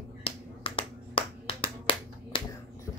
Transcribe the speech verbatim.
(no speech)